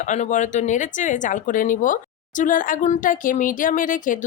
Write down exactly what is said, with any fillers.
অনবরত নেড়ে চেড়ে জাল করে নিব। চুলার আগুনটাকে মিডিয়ামে রেখে